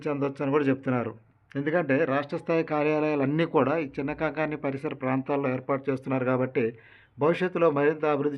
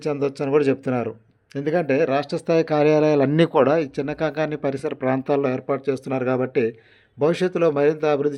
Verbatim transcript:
చెందొచ్చు అని కూడా చెప్తున్నారు. ఎందుకంటే రాష్ట్ర స్థాయి కార్యాలయాలన్నీ కూడా ఈ చిన్న కాకాని పరిసర ప్రాంతాల్లో ఏర్పాటు చేస్తున్నారు కాబట్టి భవిష్యత్తులో మరింత అభివృద్ధి